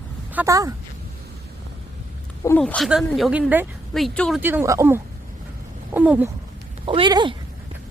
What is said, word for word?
바다. 어머, 바다는 여긴데 왜 이쪽으로 뛰는 거야? 어머, 어머, 어머, 어, 왜 이래?